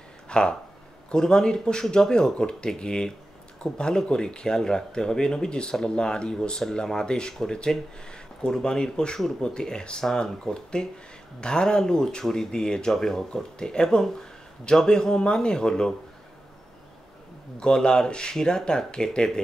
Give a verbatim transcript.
হ্যাঁ, কুরবানির পশু জবেহ করতে গিয়ে খুব ভালো করে খেয়াল রাখতে হবে। নবীজি সাল্লাল্লাহু আলাইহি ওয়াসাল্লাম আদেশ করেছেন কুরবানির পশুর প্রতি ইহসান করতে, ধারালো ছুরি দিয়ে জবেহ করতে। এবং জবেহ মানে হলো গলার শিরাটা কেটে দেয়।